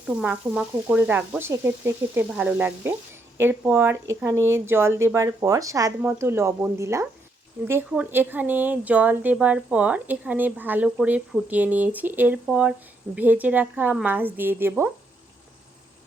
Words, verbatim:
একটু মাখো মাখো করে রাখবো, সেক্ষেত্রে খেতে ভালো লাগবে। এরপর এখানে জল দেবার পর স্বাদ মতো লবণ দিলাম। দেখুন এখানে জল দেবার পর এখানে ভালো করে ফুটিয়ে নিয়েছি। এরপর ভেজে রাখা মাছ দিয়ে দেব।